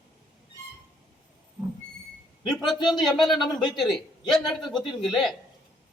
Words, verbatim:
ನೀವು ಪ್ರತಿಯೊಂದು M L A ನಮ್ಮನ್ನು ಬೈತೀರಿ, ಏನ್ ನಡೀತದೆ ಗೊತ್ತಿಲ್ಲ ನಿಮ್ಗೆ?